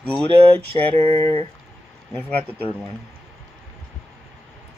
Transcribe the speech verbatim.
Gouda, cheddar, and I forgot the third one.